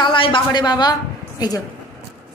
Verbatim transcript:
চালাই বাবারে বাবা। এই যে